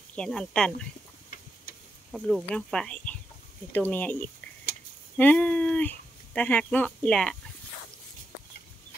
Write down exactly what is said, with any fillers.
เขียนอันตันกับลูกน้องฝ่ายเป็นตัวเมียอีกเฮ้ยตาหักเนาะอีหละ